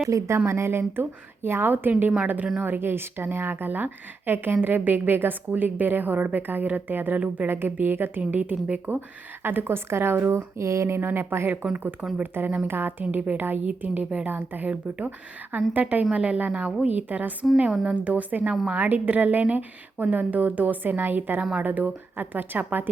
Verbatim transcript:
ಇದ್ದ ಮನೇಲಂತೂ ಯಾವ ತಿಂಡಿ ಮಾಡಿದ್ರೂ ಅವರಿಗೆ ಇಷ್ಟನೇ ಆಗಲ್ಲ. ಯಾಕೆಂದರೆ ಬೇಗ ಬೇಗ ಸ್ಕೂಲಿಗೆ ಬೇರೆ ಹೊರಡಬೇಕಾಗಿರುತ್ತೆ, ಅದರಲ್ಲೂ ಬೆಳಗ್ಗೆ ಬೇಗ ತಿಂಡಿ ತಿನ್ನಬೇಕು. ಅದಕ್ಕೋಸ್ಕರ ಅವರು ಏನೇನೋ ನೆಪ ಹೇಳ್ಕೊಂಡು ಕೂತ್ಕೊಂಡು ಬಿಡ್ತಾರೆ, ನಮಗೆ ಆ ತಿಂಡಿ ಬೇಡ ಈ ತಿಂಡಿ ಬೇಡ ಅಂತ ಹೇಳಿಬಿಟ್ಟು. ಅಂಥ ಟೈಮಲ್ಲೆಲ್ಲ ನಾವು ಈ ಥರ ಸುಮ್ಮನೆ ಒಂದೊಂದು ದೋಸೆ ನಾವು ಮಾಡಿದ್ರಲ್ಲೇ ಒಂದೊಂದು ದೋಸೆನ ಈ ಥರ ಮಾಡೋದು, ಅಥವಾ ಚಪಾತಿ